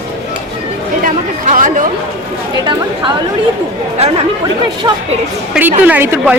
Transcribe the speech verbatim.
এটা আমাকে খাওয়ালো এটা আমাকে খাওয়ালো ঋতু, কারণ আমি পরীক্ষায় সব পেরেছি। ঋতু না, ঋতুর